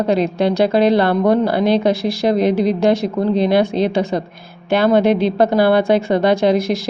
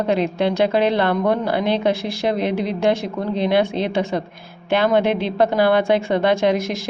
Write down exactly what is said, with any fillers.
करीत. त्यांच्याकडे लांबून अनेक शिष्य वेदविद्या शिकून घेण्यास येत असत. त्यामध्ये दीपक नावाचा एक सदाचारी शिष्य